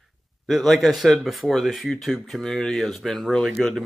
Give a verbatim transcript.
Like I said before, this YouTube community has been really good to